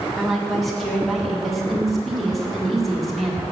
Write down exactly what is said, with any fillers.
are likewise secured by A S in the speediest and easiest manner.